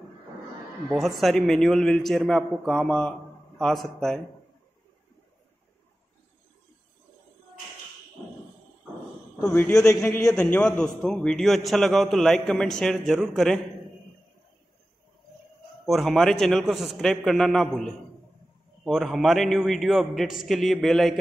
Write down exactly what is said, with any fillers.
बहुत सारी manual wheelchair में आपको काम आ, आ सकता है। तो वीडियो देखने के लिए धन्यवाद दोस्तों। वीडियो अच्छा लगा हो तो लाइक कमेंट शेयर ज़रूर करें और हमारे चैनल को सब्सक्राइब करना ना भूलें और हमारे न्यू वीडियो अपडेट्स के लिए बेल आइकन